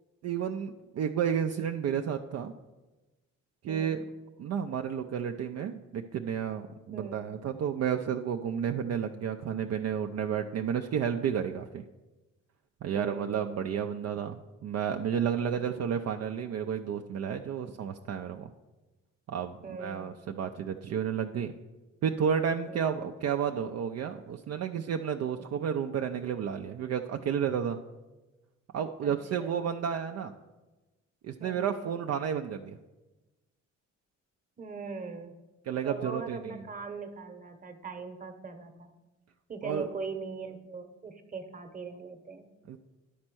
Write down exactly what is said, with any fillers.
Even एक बार एक incident मेरे साथ था कि हम्म। ना हमारे लोकेलिटी में एक नया बंदा हम्म। आया था, तो मैं उससे को घूमने फिरने लग गया, खाने पीने उठने बैठने मैंने उसकी हेल्प भी करी काफ़ी। यार मतलब बढ़िया बंदा था। मैं मुझे लगने लगा चल चलो फाइनली मेरे को एक दोस्त मिला है जो समझता है मेरे को। अब मैं हम्म। उससे बातचीत अच्छी होने लग गई। फिर थोड़ा टाइम क्या क्या बात हो, हो गया, उसने ना किसी अपने दोस्त को अपने रूम पे रहने के लिए बुला लिया क्योंकि अकेले रहता था। अब जब से अच्छा। वो बंदा आया ना, इसने मेरा हम्म। फोन उठाना ही बंद कर दिया। हम्म। क्या लगा, अब वो जरूरत बस ही नहीं अपना है। काम निकाल रहा था, टाइम पास कर रहा था कि चलो और कोई नहीं है तो इसके साथ ही रह लेते हैं।